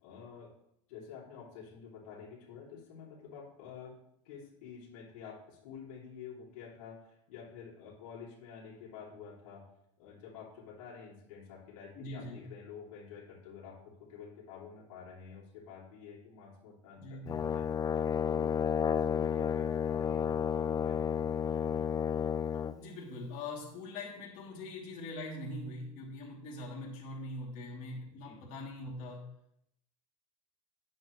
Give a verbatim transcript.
अ, जैसे आपने ऑब्सेशन जो बताने भी छोड़ा तो इस समय मतलब आप अ, किस ऐज में थे? आप स्कूल में ही ये हो गया था या फिर अ, कॉलेज में आने के बाद हुआ था? अ, जब आप जो बता रहे हैं इंसिडेंट्स आपकी लाइफ के कि जी, आप जी। देख रहे हैं लोगों को एन्जॉय करते हुए और आप खुद को केवल किताबों में पा रहे हैं, उसके बाद भी ये है कि मार्क्स में उतना अंतर जी। नहीं है। तो स्कूल की आप बात कर रहे हैं तो क्या है? जी, बिल्कुल। अ, स्कूल लाइफ़ में तो मुझे ये चीज़ रियलाइज़ नहीं हुई क्योंकि हम उतने ज़्यादा मैच्योर नहीं होते, हमें इतना जी, पता नहीं होता